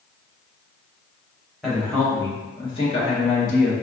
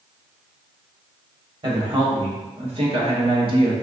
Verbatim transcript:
Had them help me. I think I had an idea.